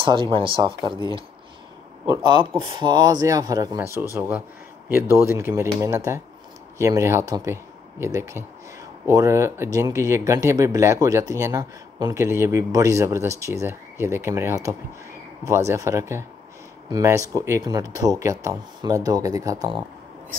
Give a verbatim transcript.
सारी मैंने साफ़ कर दी है और आपको फाज़िया फ़र्क महसूस होगा। ये दो दिन की मेरी मेहनत है, ये मेरे हाथों पे ये देखें। और जिनकी ये गंठें भी ब्लैक हो जाती हैं ना, उनके लिए भी बड़ी ज़बरदस्त चीज़ है। ये देखें मेरे हाथों पे वाज़िया फ़र्क है। मैं इसको एक मिनट धो के आता हूँ, मैं धो के दिखाता हूँ।